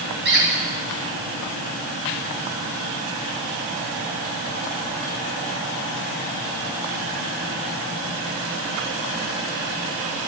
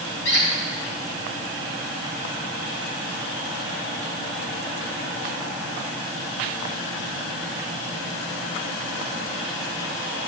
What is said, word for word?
(no speech)